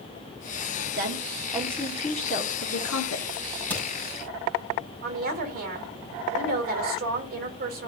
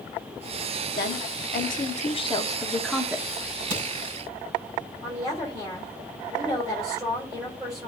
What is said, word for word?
Then empty T-shells of your confidence. On the other hand, you know that a strong interpersonal